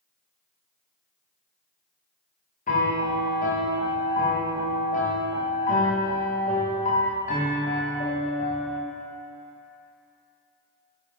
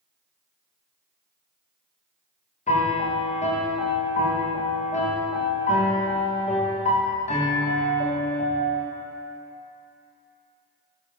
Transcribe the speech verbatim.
(no speech)